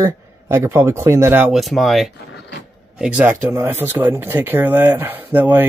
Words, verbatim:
I could probably clean that out with my X-Acto knife. Let's go ahead and take care of that. That way